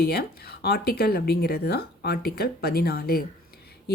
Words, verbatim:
Article அப்படிங்கிறது தான் article பதினாலு.